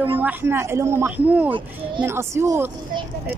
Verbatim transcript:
احنا الام محمود من اسيوط